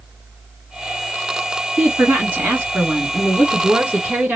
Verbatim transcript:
He had forgotten to ask for one, and the wicked dwarfs had carried